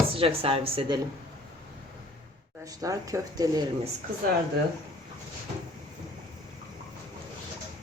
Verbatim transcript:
sıcak servis edelim. Arkadaşlar köftelerimiz kızardı.